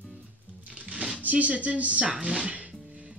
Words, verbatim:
其实真傻了，